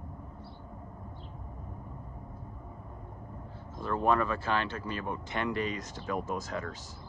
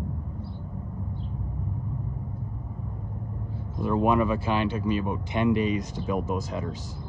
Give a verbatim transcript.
They're one of a kind. Took me about ten days to build those headers.